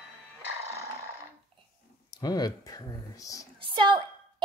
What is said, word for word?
Good purse. So